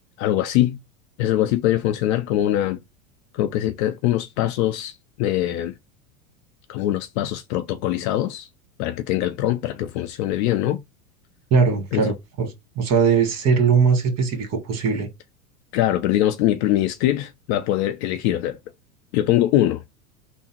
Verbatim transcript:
algo así. Es algo así podría funcionar como una, como que se, que unos pasos, eh, como unos pasos protocolizados para que tenga el prompt, para que funcione bien, ¿no? Claro, Pienso, claro. O, o sea, debe ser lo más específico posible. claro, pero digamos que mi, mi script va a poder elegir, o sea, yo pongo uno.